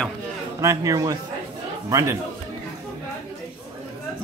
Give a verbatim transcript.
And I'm here with Brendan.